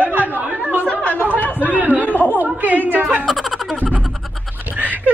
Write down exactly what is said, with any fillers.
新聞女，新聞女，唔好好驚啊！